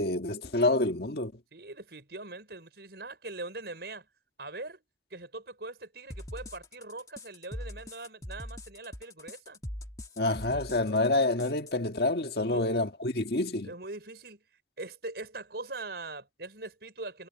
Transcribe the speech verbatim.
de, de este lado del mundo. Sí, definitivamente. Muchos dicen, ah, que el león de Nemea. A ver, que se tope con este tigre que puede partir rocas. El león de Nemea nada, nada más tenía la piel gruesa. Ajá, o sea, no era, no era impenetrable, solo No, era muy difícil. es muy difícil. Este, esta cosa es un espíritu al que no